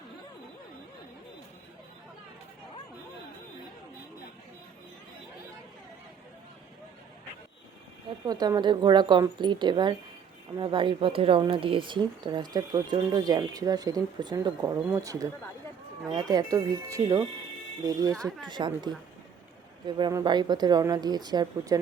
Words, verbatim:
তারপর তো আমাদের ঘোরা কমপ্লিট। এবার আমরা বাড়ির পথে রওনা দিয়েছি। তো রাস্তায় প্রচণ্ড জ্যাম ছিল, আর সেদিন প্রচণ্ড গরমও ছিল, মেলাতে এত ভিড় ছিল, বেরিয়েছে একটু শান্তি। এবার আমরা বাড়ির পথে রওনা দিয়েছি। আর পূজা